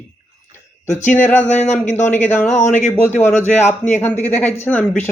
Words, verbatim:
তো চীনের রাজধানীর নাম কিন্তু অনেকে জানো না, অনেকে বলতে পারো যে আপনি এখান থেকে দেখাইতেছেন আমি বিশ্বাস